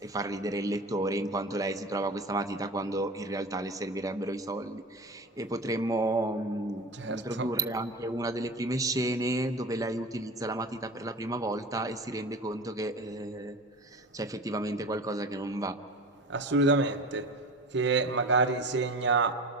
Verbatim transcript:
e far ridere il lettore, in quanto lei si trova questa matita quando in realtà le servirebbero i soldi. E potremmo mh, Certo. introdurre anche una delle prime scene dove lei utilizza la matita per la prima volta e si rende conto che eh, c'è effettivamente qualcosa che non va. Assolutamente, che magari segna